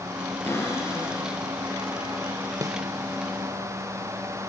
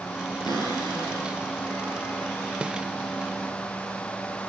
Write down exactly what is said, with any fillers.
(no speech)